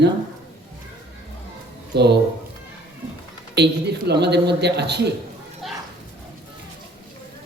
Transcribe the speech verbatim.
না, তো এই জিনিসগুলো আমাদের মধ্যে আছে।